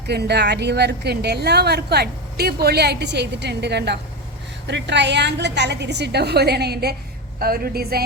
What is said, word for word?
ഉണ്ട്, അരി വർക്ക് ഉണ്ട്, എല്ലാ വർക്കും അടിപൊളിയായിട്ട് ചെയ്തിട്ടുണ്ട്. കണ്ടോ, ഒരു ട്രയാങ്കിൾ തല തിരിച്ചിട്ട പോലെയാണ് അതിന്റെ ഒരു ഡിസൈൻ.